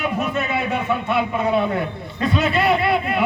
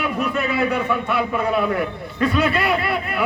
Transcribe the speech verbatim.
घुसेगा इधर संथाल परगना में, इसलिए क्या